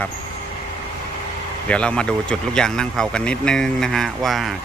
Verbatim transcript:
ครับเดี๋ยวเรามาดูจุดลูกยางนั่งเผากันนิดนึงนะฮะว่า